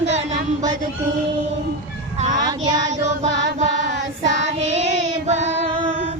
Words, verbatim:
ನಮ್ ಬದುಕು ಆಗ್ಯಾದೋ ಬಾಬಾ ಸಾಹೇಬ.